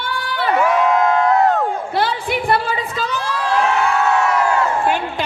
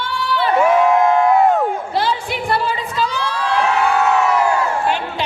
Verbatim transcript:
Girls team support us, come on!